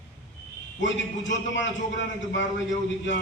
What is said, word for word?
કોઈ દી પૂછો તમારા છોકરાને કે બાર વાગ્યા સુધી ક્યાં